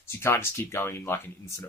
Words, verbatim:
So you can't just keep going in like an infinite